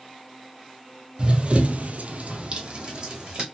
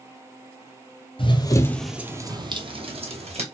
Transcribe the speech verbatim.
(no speech)